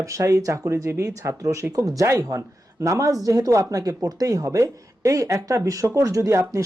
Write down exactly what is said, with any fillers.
ব্যবসায়ী, চাকরিজীবী, ছাত্র, শিক্ষক যাই হন, নামাজ যেহেতু আপনাকে পড়তেই হবে, এই একটা বিশ্বকোষ যদি আপনি